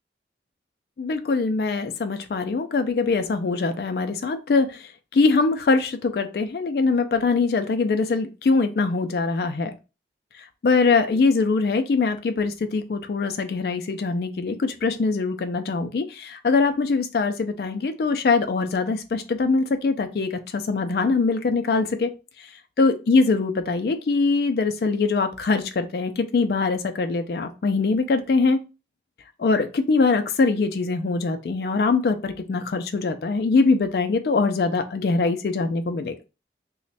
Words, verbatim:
बिल्कुल, मैं समझ पा रही हूँ। कभी-कभी ऐसा हो जाता है हमारे साथ कि हम खर्च तो करते हैं, लेकिन हमें पता नहीं चलता कि दरअसल क्यों इतना हो जा रहा है। पर ये ज़रूर है कि मैं आपकी परिस्थिति को थोड़ा-सा गहराई से जानने के लिए कुछ प्रश्न ज़रूर करना चाहूँगी। अगर आप मुझे विस्तार से बताएँगे तो शायद और ज़्यादा स्पष्टता मिल सके, ताकि एक अच्छा समाधान हम मिलकर निकाल सकें। तो ये ज़रूर बताइए कि दरअसल ये जो आप खर्च करते हैं, कितनी बार ऐसा कर लेते हैं आप? महीने में करते हैं? और कितनी बार अक्सर ये चीज़ें हो जाती हैं, और आम तौर पर कितना खर्च हो जाता है? ये भी बताएँगे तो और ज़्यादा गहराई से जानने को मिलेगा।